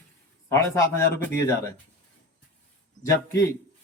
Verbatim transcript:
साढ़े सात हजार रुपये दिए जा रहे हैं, जबकि